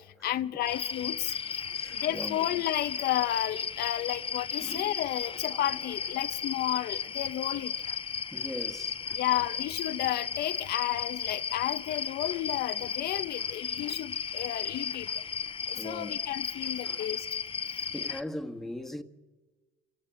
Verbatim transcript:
and dry fruits. They Yeah. fold like uh, uh, like what you say uh, chapati, like small. They roll it. Yes. Yeah, we should uh, take as like as they roll uh, the way we, we should uh, eat it, so we Wow. can feel the taste. It has amazing